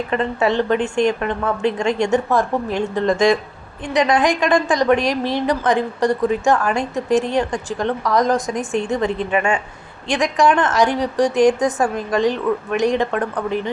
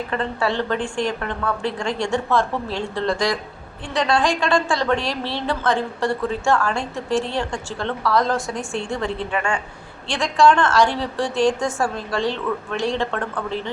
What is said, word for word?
கடன் தள்ளுபடி செய்யப்படும் அப்படிங்கிற எதிர்பார்ப்பும் எழுந்துள்ளது. இந்த நகை கடன் தள்ளுபடியை மீண்டும் அறிவிப்பது குறித்து அனைத்து பெரிய கட்சிகளும் ஆலோசனை செய்து வருகின்றன. இதற்கான அறிவிப்பு தேர்தல் சமயங்களில் வெளியிடப்படும் அப்படின்னு